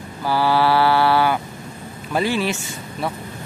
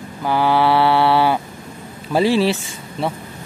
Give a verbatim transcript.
ma malinis, no?